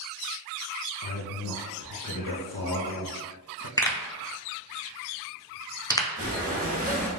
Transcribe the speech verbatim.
I am not talking about far.